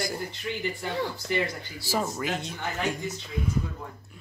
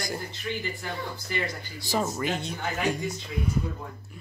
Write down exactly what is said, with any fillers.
The tree that's out upstairs, actually. Sorry. I like this tree. It's a good one.